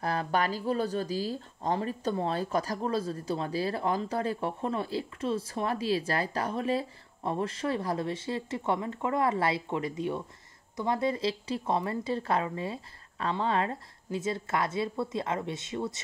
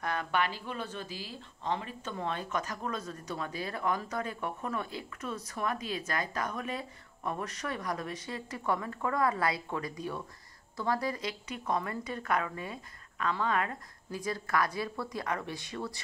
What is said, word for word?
বাণীগুলো যদি অমৃতময় কথাগুলো যদি তোমাদের অন্তরে কখনো একটু ছোঁয়া দিয়ে যায় তাহলে অবশ্যই ভালোবেসে একটি কমেন্ট করো আর লাইক করে দিও। তোমাদের একটি কমেন্টের কারণে আমার নিজের কাজের প্রতি আরও বেশি উৎসাহ